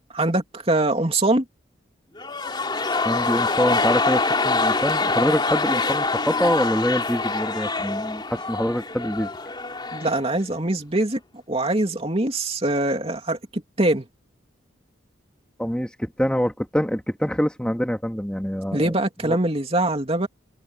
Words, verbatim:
عندك آه، قمصان. عندي قمصان. تعالى كده تحط القمصان. حضرتك تحب القمصان المخططة ولا اللي هي البيزك برضه؟ عشان حاسس إن حضرتك تحب البيزك. لا، انا عايز قميص بيزك، وعايز قميص آه، عر- كتان. قميص كتان. هو الكتان الكتان خلص من عندنا يا فندم يعني. ليه بقى الكلام اللي يزعل ده بقى؟